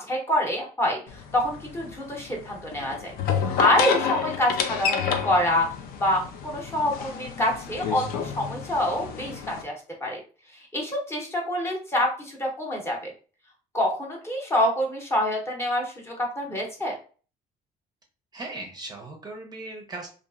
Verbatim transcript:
বাছাই করে হয় তখন কিন্তু দ্রুত সিদ্ধান্ত নেওয়া যায়। আর এই সময় কাজ ভালোভাবে করা বা কোনো সহকর্মীর কাছে অল্প বুঝলাম। সময় চাওয়াও বেশ কাজে আসতে পারে। এসব চেষ্টা করলে চাপ কিছুটা কমে যাবে। কখনো কি সহকর্মীর সহায়তা নেওয়ার সুযোগ আপনার হয়েছে? হ্যাঁ, সহকর্মীর কাছ